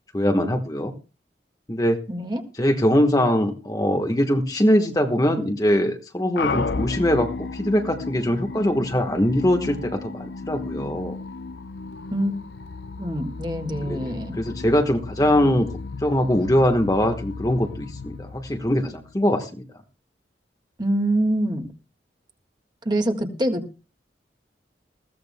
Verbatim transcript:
줘야만 하고요. 근데 네. 제 경험상 어 이게 좀 친해지다 보면 인제 서로서로 좀 조심해 갖고 피드백 같은 게 좀 효과적으로 잘 안 이루어질 때가 더 많더라고요. 음. 음 네네. 네네. 그래서 제가 좀 가장 걱정하고 우려하는 바가 좀 그런 것도 있습니다. 확실히 그런 게 가장 큰 것 같습니다. 음. 그래서 그때그때